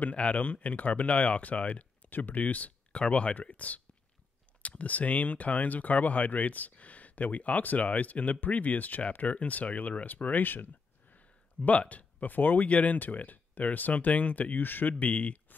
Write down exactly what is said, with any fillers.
carbon atom and carbon dioxide to produce carbohydrates. The same kinds of carbohydrates that we oxidized in the previous chapter in cellular respiration. But before we get into it, there is something that you should be